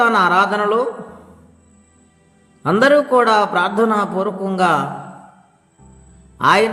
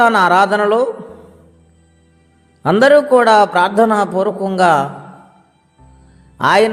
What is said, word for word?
ఆరాధనలో అందరూ కూడా ప్రార్థనాపూర్వకంగా ఆయన